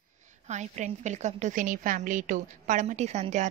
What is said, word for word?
Hi friends, welcome to cine family two. పడమటి సంధ్య